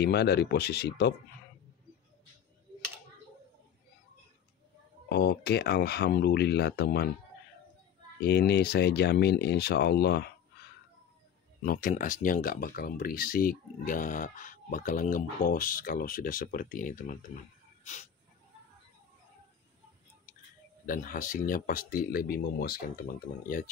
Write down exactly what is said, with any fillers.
lima dari posisi top. Oke, alhamdulillah teman. Ini saya jamin insya Allah noken asnya nggak bakalan berisik, nggak bakalan ngempos kalau sudah seperti ini teman-teman. Dan hasilnya pasti lebih memuaskan teman-teman ya.